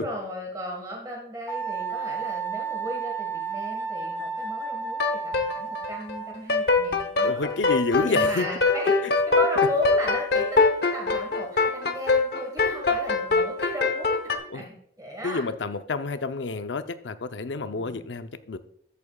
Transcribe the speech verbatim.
rồi, còn ở bên đây thì có thể là nếu mà quy ra tiền Việt Nam thì một cái bó rau muống thì tầm khoảng một trăm trăm hai mươi ngàn. Ôi, cái gì dữ Nhưng vậy? mà cái cái bó rau muống là nó chỉ tính tầm khoảng một hai trăm gram thôi chứ không phải là một nửa ký rau muống Ôi, bạn, vậy ví dụ mà á. tầm một trăm hai trăm ngàn đó chắc là có thể nếu mà mua ở Việt Nam chắc được